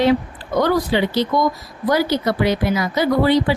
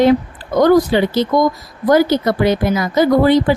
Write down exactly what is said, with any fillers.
और उस लड़के को वर के कपड़े पहनाकर घोड़ी पर